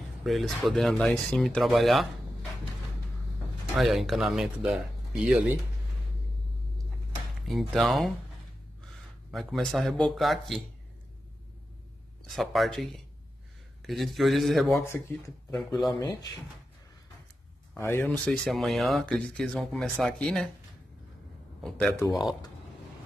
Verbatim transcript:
para eles poderem andar em cima e trabalhar. Aí, ó, encanamento da pia ali. Então, vai começar a rebocar aqui. Essa parte aqui. Acredito que hoje eles rebocam isso aqui tranquilamente. Aí eu não sei se amanhã, acredito que eles vão começar aqui, né? O teto alto.